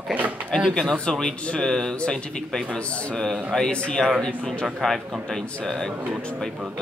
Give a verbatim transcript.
Okay. And you can also read uh, scientific papers. Uh, I A C R eFringe archive contains a good paper.